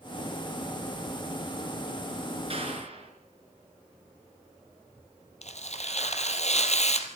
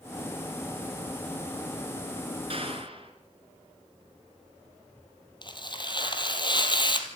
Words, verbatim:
(no speech)